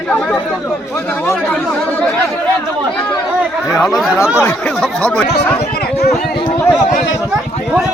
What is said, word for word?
হলো